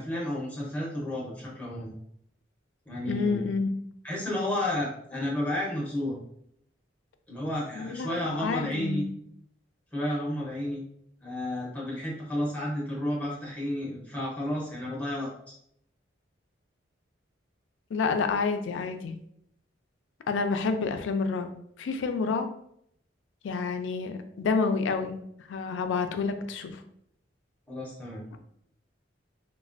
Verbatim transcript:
الافلام او مسلسلات الرعب بشكل عمومي. يعني امم. بحس اللي هو انا ببقى قاعد مفزوع، اللي هو يعني شويه لا اغمض عادي. عيني، شويه اغمض عيني. آه طب الحته خلاص عدت الرعب، افتح عيني فخلاص يعني بضيع وقت. لا لا عادي عادي. انا بحب الافلام الرعب. في فيلم رعب يعني دموي قوي، ه- هبعتهولك تشوفه. خلاص تمام.